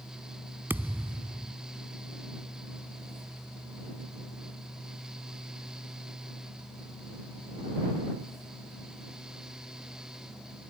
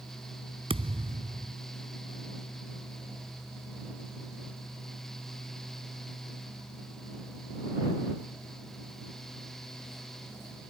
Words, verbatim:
(no speech)